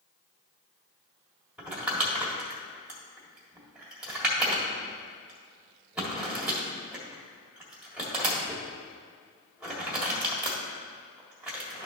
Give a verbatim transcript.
(no speech)